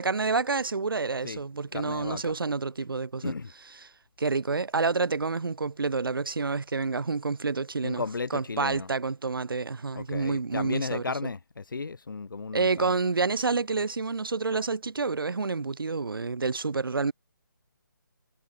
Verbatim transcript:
Carne de vaca de segura era sí, eso, porque no, no se usan otro tipo de cosas. Qué rico, ¿eh? A la otra te comes un completo, la próxima vez que vengas, un completo chileno. Un completo con chileno. Palta, con tomate, ajá. Okay. Es muy, muy, ¿también muy es de carne? ¿Sí? Es un, como un... Eh, con vianesa le que le decimos nosotros la salchicha, pero es un embutido pues, del súper realmente.